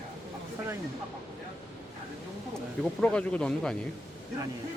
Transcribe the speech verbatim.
사장님. 이거 풀어가지고 넣는 거 아니에요? 아니에요.